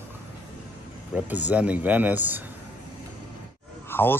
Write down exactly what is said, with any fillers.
Representing Venice. House